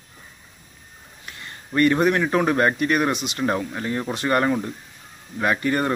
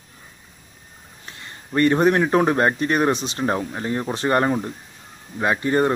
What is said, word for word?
അപ്പോൾ ഇരുപത് മിനിറ്റ് കൊണ്ട് ബാക്ടീരിയ അത് റെസിസ്റ്റൻ്റ് ആവും, അല്ലെങ്കിൽ കുറച്ച് കാലം കൊണ്ട് ബാക്ടീരിയ അത്